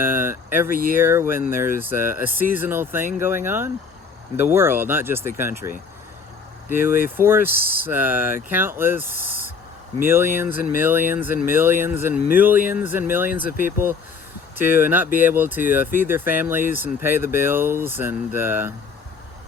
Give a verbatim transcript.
Uh, every year when there's a, a seasonal thing going on, the world, not just the country, do we force uh, countless millions and millions and millions and millions and millions of people to not be able to uh, feed their families and pay the bills and uh,